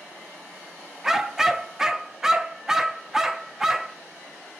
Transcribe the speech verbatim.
(no speech)